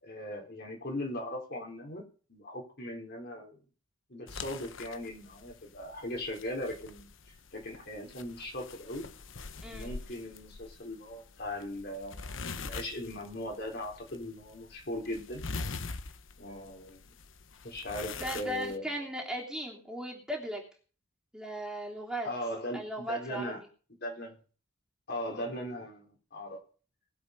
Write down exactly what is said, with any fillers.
آه، يعني كل اللي أعرفه عنها بحكم إن أنا بتصادف يعني إن معايا تبقى حاجة شغالة، لكن لكن حقيقة مش شاطر أوي. امم ممكن المسلسل اللي هو بتاع ال- العشق الممنوع ده، أنا أعتقد إن هو مشهور جدا. آه، مش عارف. ده ده آه كان قديم ويتدبلج للغات آه، ده ده اللغات اللي العربية. أنا ده اللي أنا آه ده اللي أنا أعرفه.